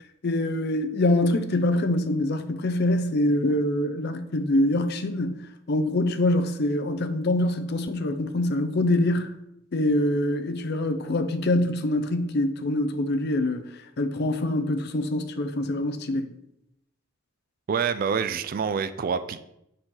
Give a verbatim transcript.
Et euh, il y a un truc, t'es pas prêt, moi, c'est un de mes arcs préférés, c'est euh, l'arc de Yorkshin. En gros, tu vois, genre, c'est en termes d'ambiance et de tension, tu vas comprendre, c'est un gros délire. Et, euh, et tu verras Kurapika, toute son intrigue qui est tournée autour de lui, elle, elle prend enfin un peu tout son sens, tu vois, enfin, c'est vraiment stylé. Ouais, bah ouais, justement, ouais, Kurapika.